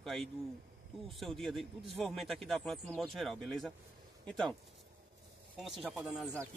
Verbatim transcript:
aí do, do seu dia, do desenvolvimento aqui da planta no modo geral, beleza? Então, como você já pode analisar aqui,